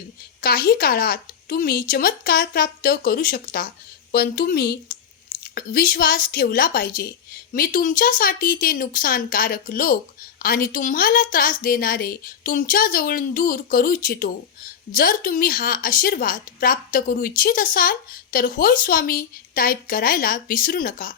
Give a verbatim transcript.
काही काळात तुम्ही चमत्कार प्राप्त करू शकता, पण तुम्ही विश्वास ठेवला पाहिजे. मी तुमच्यासाठी ते नुकसानकारक लोक आणि तुम्हाला त्रास देणारे तुमच्याजवळून दूर करू इच्छितो. जर तुम्ही हा आशीर्वाद प्राप्त करू इच्छित असाल तर होय स्वामी टाईप करायला विसरू नका.